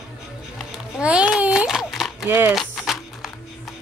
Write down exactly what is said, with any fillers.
Yes.